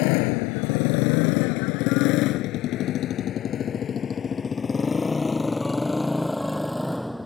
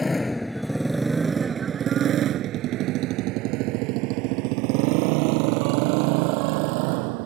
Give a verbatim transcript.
(no speech)